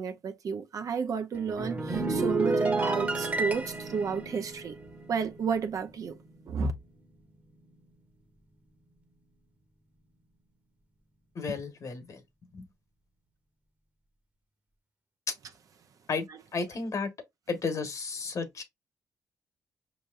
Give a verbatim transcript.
it with you. I got to learn so much about sports throughout history. Well, what about you? Well, well, well. I I think that it is a such